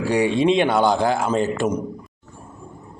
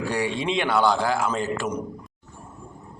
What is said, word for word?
இனிய நாளாக அமையட்டும்.